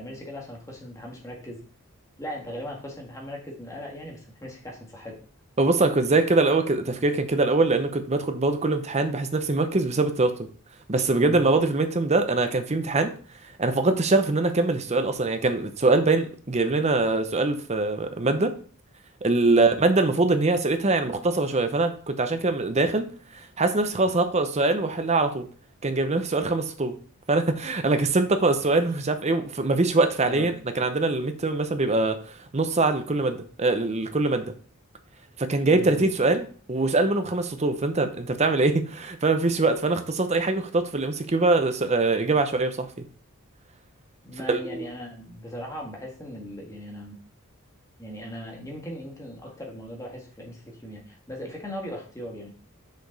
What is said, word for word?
ما تعملش كده عشان تخش الامتحان مش مركز. لا انت غالبا هتخش الامتحان مركز من القلق يعني، بس ما تعملش كده عشان صحتك. هو بص انا كنت زي كده الاول، كده تفكيري كان كده الاول، لان كنت بدخل برضه كل امتحان بحس نفسي مركز بسبب التوتر. بس بجد لما بقعد في الميد تيرم ده، انا كان في امتحان انا فقدت الشغف ان انا اكمل السؤال اصلا. يعني كان السؤال باين جايب لنا سؤال في ماده، الماده المفروض ان هي اسئلتها يعني مختصره شويه، فانا كنت عشان كده داخل حاسس نفسي خلاص هقرا السؤال واحلها على طول. كان جايب لنا في السؤال خمس سطور، فانا انا كسلت اقرا السؤال ومش عارف ايه، ف- مفيش وقت فعليا. احنا كان عندنا الميد تيرم مثلا بيبقى نص ساعه لكل ماده، آه، لكل ماده. فكان جايب ثلاثين سؤال وسؤال منهم خمس سطور، فانت انت بتعمل ايه؟ فانا مفيش وقت، فانا اختصرت اي حاجه واخترت في الام سي كيو بقى س- آه، اجابه عشوائيه وصح فيه. ف... ما يعني انا بصراحه بحس ان ال... يعني انا يعني انا يمكن يمكن اكتر الموضوع ده بحسه في الام سي كيو يعني، بس الفكره ان هو بيبقى اختيار يعني.